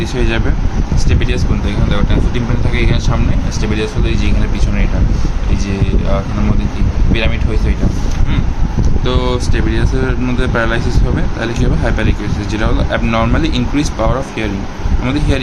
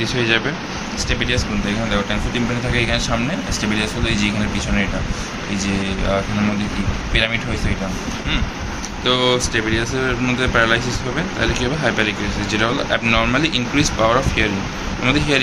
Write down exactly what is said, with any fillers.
হয়ে যাবে। স্টেবিলাইজ করতে এখানে দেখো ট্রান্সফার পিন থাকে এখানে সামনে, স্টেবিলাইজ হলো এই যে এখানে পিছনে এটা এই যে এখানের মধ্যে কি পিরামিড হয়েছে এটা। হুম তো স্টেবিলাইজের মধ্যে প্যারালাইসিস হবে, তাহলে কী হবে হাইপার একিউরেসি, যেটা হলো abnormally increase power of hearing. আমাদের হিয়ারিং